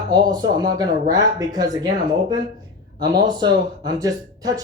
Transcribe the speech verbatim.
Also, I'm not going to wrap because, again, I'm open. I'm also, I'm just touching